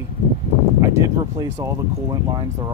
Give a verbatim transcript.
I did replace all the coolant lines. They're